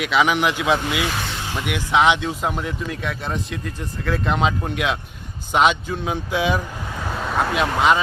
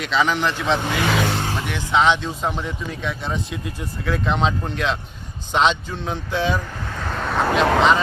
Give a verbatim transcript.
एक आनंदाची बातमी म्हणजे सहा दिवसामध्ये तुम्ही काय करा, शेतीचे सगळे काम आटपून घ्या. सात जून नंतर आपल्या महाराष्ट्र